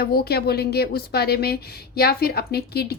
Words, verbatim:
वो क्या बोलेंगे उस बारे में, या फिर अपने किड